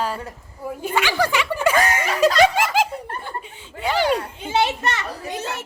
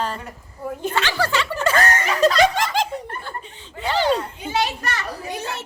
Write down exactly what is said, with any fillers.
ಸಾಕು ಸಾಕು